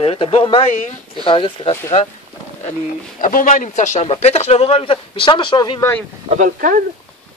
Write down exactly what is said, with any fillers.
הבור מים, סליחה רגע, סליחה, סליחה, אני, הבור מים נמצא שם, הפתח של הבור מים נמצא, ושם שואבים מים, אבל כאן